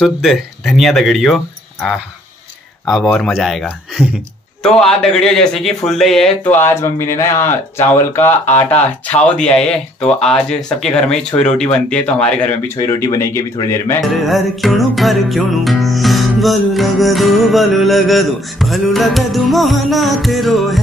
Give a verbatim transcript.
शुद्ध धनिया दगड़ियो, आह अब और मजा आएगा। तो आज दगड़ियों जैसे कि फुल डे है, तो आज मम्मी ने ना यहाँ चावल का आटा छाव दिया है। तो आज सबके घर में छोई रोटी बनती है, तो हमारे घर में भी छोई रोटी बनेगी अभी थोड़ी देर में।